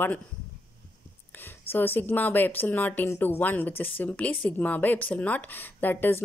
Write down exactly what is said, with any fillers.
one. So sigma by epsilon naught into one, which is simply sigma by epsilon naught, that is